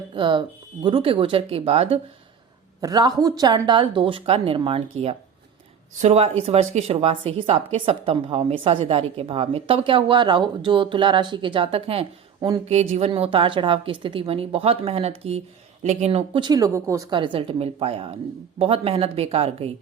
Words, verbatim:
गुरु के गोचर के बाद राहु चांडाल दोष का निर्माण किया। शुरुआत इस वर्ष की शुरुआत से ही आपके सप्तम भाव में, साझेदारी के भाव में। तब क्या हुआ, राहु जो तुला राशि के जातक हैं उनके जीवन में उतार चढ़ाव की स्थिति बनी। बहुत मेहनत की लेकिन कुछ ही लोगों को उसका रिजल्ट मिल पाया, बहुत मेहनत बेकार गई।